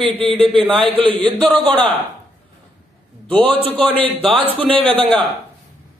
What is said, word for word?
TDP నాయకులు ఇద్దరు కూడా దోచుకొని దాచుకునే విధంగా